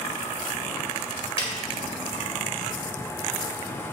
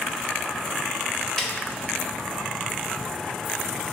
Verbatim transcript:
(no speech)